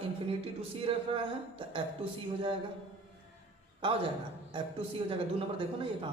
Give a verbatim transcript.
Infinity to सी रख रहा है तो एफ टू सी हो जाएगा, क्या हो जाएगा, एफ टू सी हो जाएगा। दो नंबर देखो ना ये कहाँ